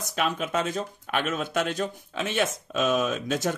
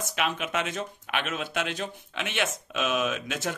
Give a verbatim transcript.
काम करता રહેજો, આગળ વધતા રહેજો અને યસ નજર